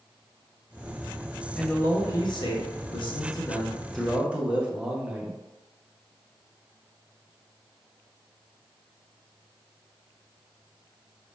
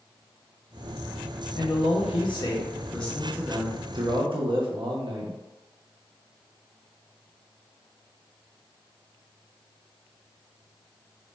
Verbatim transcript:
And alone he stayed, listening to them throughout the livelong night.